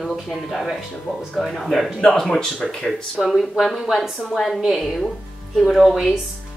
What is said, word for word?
looking in the direction of what was going on. No, not as much as with kids. When we when we went somewhere new, he would always